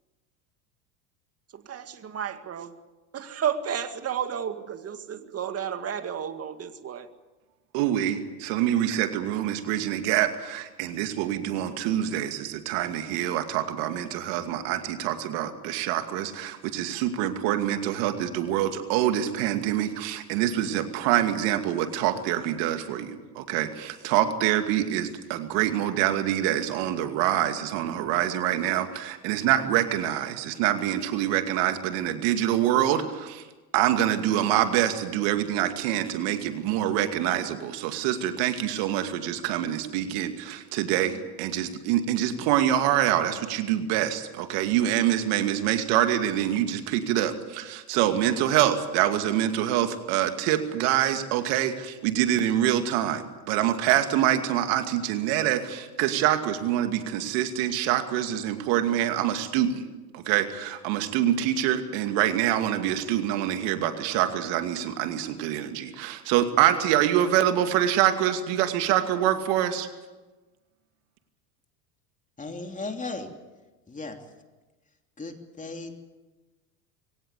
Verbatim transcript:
So pass you the mic, bro. Pass it on over, because your sister go down a rabbit hole on this one. Ooh-wee. So let me reset the room. It's Bridging the Gap, and this is what we do on Tuesdays. It's the time to heal. I talk about mental health. My auntie talks about the chakras, which is super important. Mental health is the world's oldest pandemic, and this was a prime example of what talk therapy does for you. Okay, talk therapy is a great modality that is on the rise. It's on the horizon right now, and it's not recognized. It's not being truly recognized, but in a digital world, I'm going to do my best to do everything I can to make it more recognizable. So, sister, thank you so much for just coming and speaking today and just and just pouring your heart out. That's what you do best, okay? You and Miss May. Miss May started, and then you just picked it up. So, mental health. That was a mental health uh, tip, guys, okay? We did it in real time. But I'm going to pass the mic to my auntie Janetta, because chakras, we want to be consistent. Chakras is important, man. I'm a student. Okay, I'm a student teacher, and right now I want to be a student. I want to hear about the chakras. I need some. I need some good energy. So, Auntie, are you available for the chakras? You got some chakra work for us? Hey, hey, hey. Yes. Good day